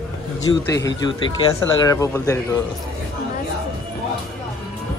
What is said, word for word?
जूते ही जूते। कैसा लग रहा है पोपल तेरे को?